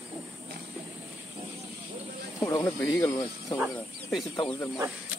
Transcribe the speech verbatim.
Udah mulai berigel mas, tahu dah, itu tahu dah mas.